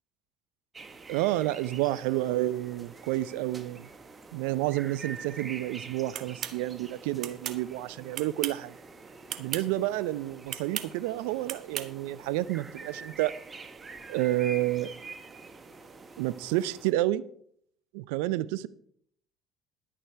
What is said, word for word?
اه لا، اسبوع حلو قوي، كويس قوي. يعني معظم الناس اللي بتسافر بيبقى اسبوع خمس ايام، بيبقى كده يعني، بيبقوا عشان يعملوا كل حاجه. بالنسبه بقى للمصاريف وكده، هو لا يعني الحاجات ما بتبقاش انت آه ما بتصرفش كتير قوي. وكمان اللي بتصرف